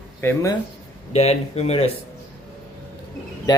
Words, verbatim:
femur dan humerus. Dan